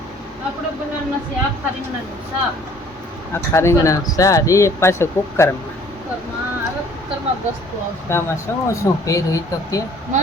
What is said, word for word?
Aku udah benar nasi akharing na dosa. Akharing na dosa, di paso kukar ma. Kukar ma, alam kukar ma bas ko. Tama so, so pero ito kaya.